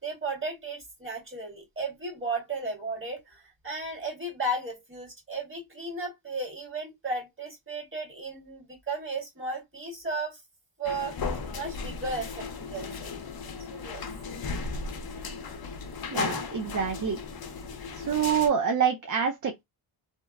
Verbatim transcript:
they protect it naturally. Every bottle avoided and every bag refused, every cleanup uh, event participated in become a small piece of uh, much bigger effect, you can say. So yes. Yeah, exactly. So, uh, like as tech